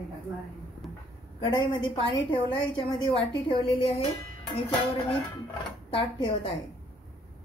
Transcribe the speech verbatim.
टाकणार आहे. कढईमध्ये पाणी ठेवलं, याच्यामध्ये वाटी ठेवलेली आहे, याच्यावर मी ताट ठेवत आहे.